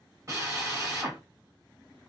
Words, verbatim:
(no speech)